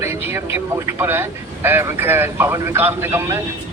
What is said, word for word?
GM की post पर है भवन विकास निगम में,